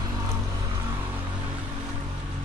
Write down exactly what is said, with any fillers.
(no speech)